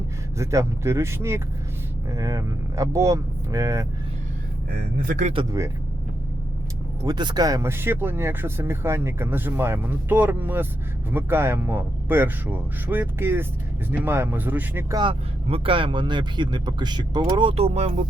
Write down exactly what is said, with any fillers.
затягнутий ручник або не закрита двері. Витискаємо щеплення, якщо це механіка, нажимаємо на тормоз, вмикаємо першу швидкість, знімаємо з ручника, вмикаємо необхідний показчик повороту, у моєму